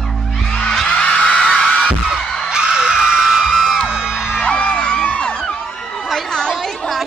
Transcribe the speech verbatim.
ถอยเท้า